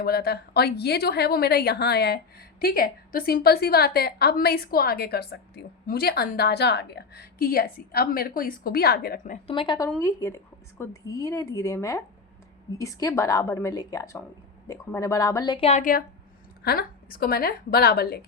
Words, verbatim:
बोला था, और ये जो है वो मेरा यहाँ आया है, ठीक है। तो सिंपल सी बात है, अब मैं इसको आगे कर सकती हूँ, मुझे अंदाज़ा आ गया कि ये ऐसी, अब मेरे को इसको भी आगे रखना है। तो मैं क्या करूँगी, ये देखो, इसको धीरे धीरे मैं इसके बराबर में लेके आ जाऊँगी। देखो मैंने बराबर लेके आ गया है ना, इसको मैंने बराबर लेके